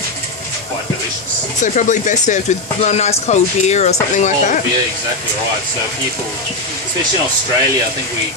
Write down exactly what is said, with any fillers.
quite delicious. So probably best served with a nice cold beer or something like that? Cold beer, exactly right. So people, especially in Australia, I think we